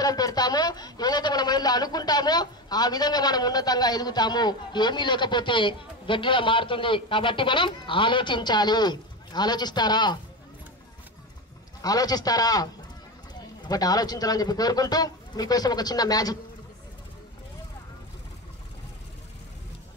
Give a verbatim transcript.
పెడతామో ఏదైతే మన మైండ్లో అనుకుంటామో ఆ విధంగా మనం ఉన్నతంగా ఎదుగుతాము. ఏమీ లేకపోతే గడ్డిగా మారుతుంది. కాబట్టి మనం ఆలోచించాలి. ఆలోచిస్తారా ఆలోచిస్తారా కాబట్టి ఆలోచించాలని చెప్పి కోరుకుంటూ మీకోసం ఒక చిన్న మ్యాజిక్.